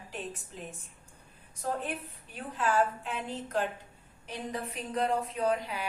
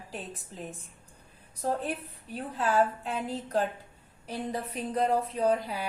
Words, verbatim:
takes place. So if you have any cut in the finger of your hand,